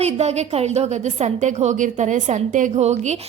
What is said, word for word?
ಇದ್ದಾಗೆ ಕಳೆದೋಗೋದು. ಸಂತೆಗೆ ಹೋಗಿರ್ತಾರೆ, ಸಂತೆಗೆ ಹೋಗಿ